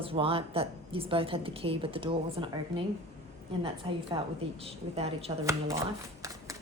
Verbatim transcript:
was right that you both had the key but the door wasn't opening, and that's how you felt with each without each other in your life.